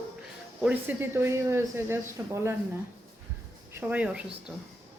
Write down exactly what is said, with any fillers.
পরিস্থিতি তৈরি হয়েছে জাস্ট বলার না, সবাই অসুস্থ।